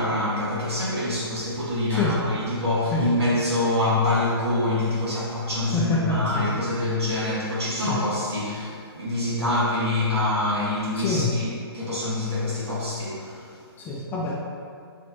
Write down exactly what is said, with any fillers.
Ah, racconta sempre che su queste foto di Sì, Napoli, tipo sì. in mezzo a balconi, tipo si affacciano sul mare, cose del genere, tipo ci sono posti visitabili ai Sì. turisti che possono visitare questi posti? Sì, vabbè.